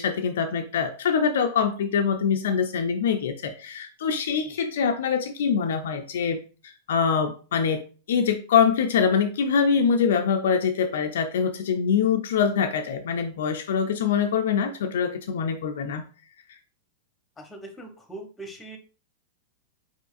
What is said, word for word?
সাথে কিন্তু আপনার একটা ছোটখাটো কনফ্লিক্ট এর মতো মিসআন্ডারস্ট্যান্ডিং হয়ে গিয়েছে। তো সেই ক্ষেত্রে আপনার কাছে কি মনে হয় যে আ মানে এই যে কনফ্লিক্ট ছাড়া মানে কিভাবে ইমোজি ব্যবহার করা যেতে পারে যাতে হচ্ছে যে নিউট্রাল থাকা যায়? মানে বয়স্করাও কিছু মনে করবে না, ছোটরাও কিছু মনে করবে না। আসলে দেখুন খুব বেশি